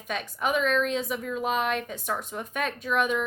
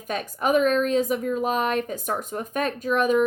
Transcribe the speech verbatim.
affects other areas of your life. It starts to affect your other